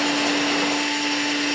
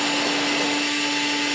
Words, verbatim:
(no speech)